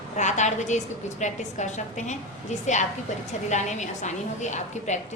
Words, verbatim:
रात आठ बजे इसकी क्विज प्रैक्टिस कर सकते हैं, जिससे आपकी परीक्षा दिलाने में आसानी होगी। आपकी प्रैक्टिस